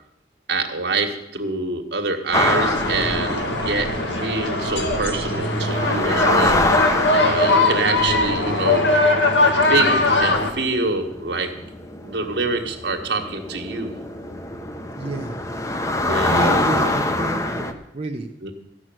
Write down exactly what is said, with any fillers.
at life through other eyes, and yet being so personal and so emotional, you can actually, you know, think and feel like the lyrics are talking to you. Yeah. Really.